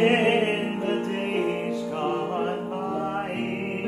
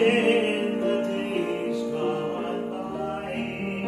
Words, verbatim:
in the days gone by.